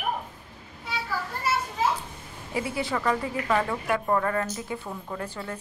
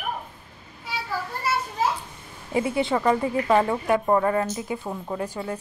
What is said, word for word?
এদিকে সকাল থেকে পালক তার পড়ার আন্টিকে ফোন করে চলেছে।